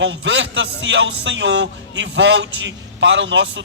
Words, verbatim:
Converta-se ao Senhor e volte para o nosso